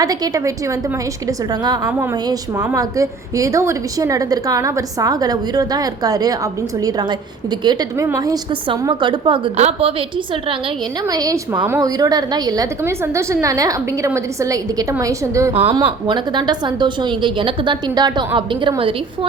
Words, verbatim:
அதை கேட்ட வெற்றி வந்து மகேஷ் கிட்ட சொல்கிறாங்க, ஆமாம் மகேஷ், மாமாவுக்கு ஏதோ ஒரு விஷயம் நடந்திருக்கு, ஆனால் அவர் சாகலை, உயிரோடு தான் இருக்காரு அப்படின்னு சொல்லிடுறாங்க. இது கேட்டதுமே மகேஷ்க்கு செம்ம கடுப்பாகுது. அப்போ வெற்றி சொல்கிறாங்க, என்ன மகேஷ், மாமா உயிரோட இருந்தால் எல்லாத்துக்குமே சந்தோஷம் தானே அப்படிங்கிற மாதிரி சொல்ல, இது கேட்ட மகேஷ் வந்து, ஆமாம் உனக்கு தான்டா சந்தோஷம், இங்கே எனக்கு தான் திண்டாட்டம் அப்படிங்கிற மாதிரி